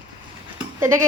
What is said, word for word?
এটাকে